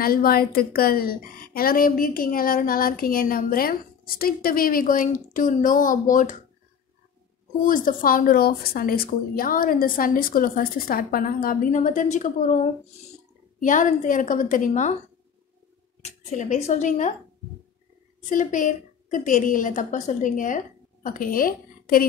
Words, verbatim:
நல்வாழ்த்துக்கள். எல்லோரும் எப்படி இருக்கீங்க? எல்லோரும் நல்லா இருக்கீங்கன்னு நம்புகிறேன். Straight away we going to know about who is the founder of Sunday School. யார் இந்த சண்டே ஸ்கூலை ஃபஸ்ட்டு ஸ்டார்ட் பண்ணாங்க அப்படின்னு நம்ம தெரிஞ்சுக்க போகிறோம். யாருன்னு யாருக்காவது தெரியுமா? சில பேர் சொல்கிறீங்க, சில பேருக்கு தெரியல, தப்பாக சொல்கிறீங்க. ஓகே, தெரியும்.